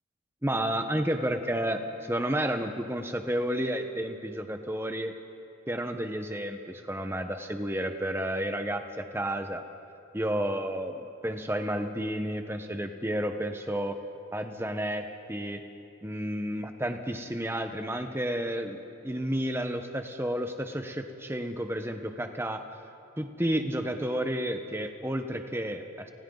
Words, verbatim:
Ma anche perché secondo me erano più consapevoli ai tempi i giocatori che erano degli esempi, secondo me, da seguire per eh, i ragazzi a casa. Io penso ai Maldini, penso ai Del Piero, penso a Zanetti, mh, a tantissimi altri, ma anche il Milan, lo stesso, lo stesso Shevchenko, per esempio, Kakà, tutti giocatori che oltre che